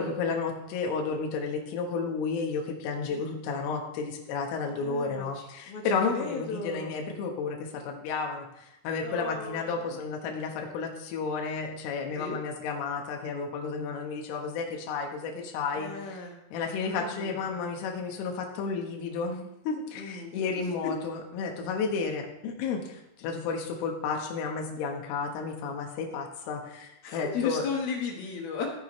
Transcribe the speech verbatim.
Che quella notte ho dormito nel lettino con lui e io che piangevo tutta la notte disperata dal Eh, dolore, ma no, ci ma ci però non volevo dire ai credo. miei perché avevo paura che s'arrabbiavano. Vabbè, poi la mattina dopo sono andata lì a fare colazione, cioè mia mamma mi ha Sì. sgamata che avevo qualcosa di mano e mi diceva: "Cos'è che c'hai? Cos'è che c'hai?" Eh, E alla fine gli faccio: "Eh mamma, mi sa che mi sono fatta un livido mh. ieri in moto." Mi ha detto: "Fa vedere." Ho tirato fuori 'sto polpaccio, mia mamma è sbiancata, mi fa: "Ma sei pazza?" E ho detto Giusto un lividino.